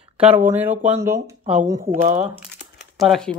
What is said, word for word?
Carbonero cuando aún jugaba para Jiménez.